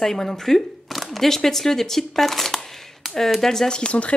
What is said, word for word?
taille moi non plus. Des spätzle, des petites pâtes euh, d'Alsace qui sont très